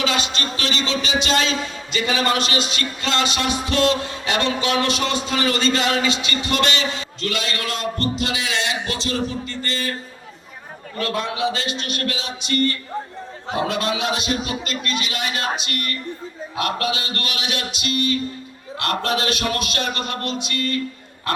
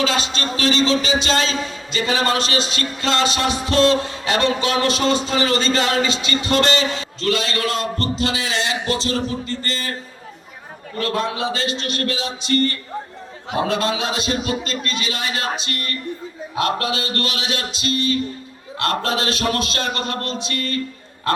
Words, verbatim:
রাষ্ট্র তৈরি করতে চাই, যেখানে মানুষের শিক্ষা, স্বাস্থ্য এবং কর্মসংস্থানের অধিকার নিশ্চিত হবে। জুলাই গণ অভ্যুত্থানের এক বছর পূর্তিতে পুরো বাংলাদেশ চষে বেড়াচ্ছি, আমরা বাংলাদেশের প্রত্যেকটি জেলায় যাচ্ছি, আপনাদের দুয়ারে যাচ্ছি, আপনাদের সমস্যার কথা বলছি।